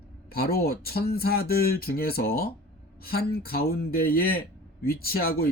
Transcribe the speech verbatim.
바로 천사들 중에서 한가운데에 위치하고